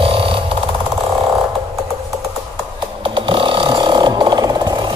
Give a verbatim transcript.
(no speech)